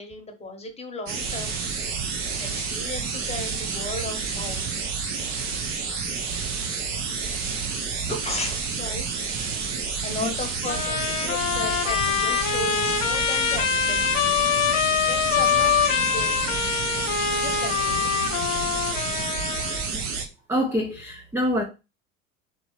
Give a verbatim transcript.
sharing the positive long-term experiences and word of mouth. Right? A lot of fun pictures and real stories more than the expectations. When someone changes, you continue. Okay, now what?